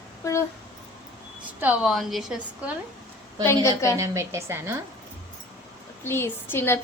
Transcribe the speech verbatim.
ఇప్పుడు stove on చేసేసుకొని పెనం పెట్టేసాను. ప్లీజ్ చిన్న